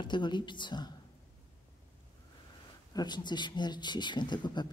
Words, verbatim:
czwartego lipca, rocznicę śmierci świętego papieża